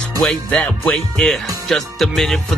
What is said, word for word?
Way that way, yeah. Just a minute for